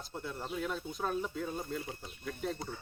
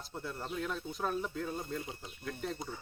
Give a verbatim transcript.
ಆಸ್ಪತ್ರೆ ಅಂದ್ರೆ ಏನಾಗುತ್ತೆ, ಉಸಿರಾಳೆಲ್ಲ ಬೇರೆಲ್ಲ ಮೇಲ್ ಬರ್ತವೆ, ಗಟ್ಟಿ ಆಗ್ಬಿಟ್ಟಿರುತ್ತೆ.